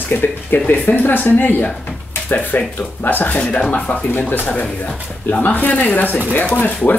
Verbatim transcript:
Que te, que te centras en ella, perfecto, vas a generar más fácilmente esa realidad. La magia negra se crea con esfuerzo.